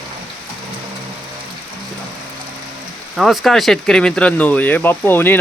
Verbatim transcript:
नमस्कार शेतकरी मित्रांनो, हे बापू